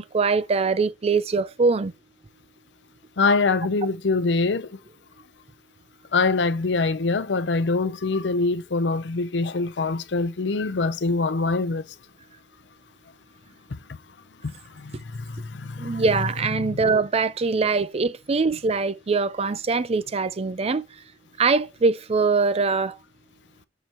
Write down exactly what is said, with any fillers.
quite uh, replace your phone. I agree with you there. I like the idea, but I don't see the need for notification constantly buzzing on my wrist. Yeah, and the battery life, it feels like you're constantly charging them. I prefer uh,